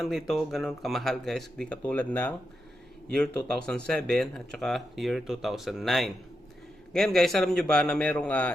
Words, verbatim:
Nito ganun kamahal guys, di katulad ng year two thousand seven at saka year two thousand nine. Ngayon guys, alam nyo ba na merong uh,